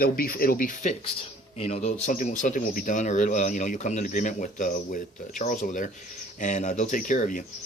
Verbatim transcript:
It'll be it'll be fixed. You know, something something will be done, or uh, you know, you'll come to an agreement with uh, with uh, Charles over there, and uh, they'll take care of you.